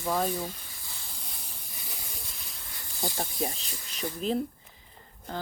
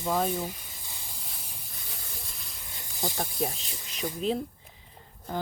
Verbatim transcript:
Ваю отак ящик, щоб він